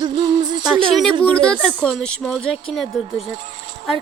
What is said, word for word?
Durduğumuz için Bak şimdi burada da konuşma olacak, yine durduracağız.